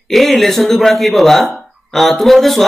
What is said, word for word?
এই ৰিলেচনটোৰ পৰা কি পাবা তোমালোকে